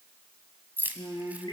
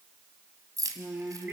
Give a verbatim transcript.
(no speech)